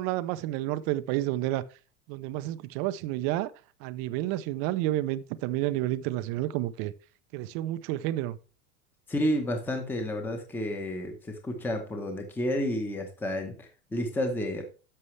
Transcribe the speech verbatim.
nada más en el norte del país donde era, donde más se escuchaba, sino ya a nivel nacional y obviamente también a nivel internacional como que creció mucho el género. Sí, bastante. La verdad es que se escucha por donde quiera y hasta en listas de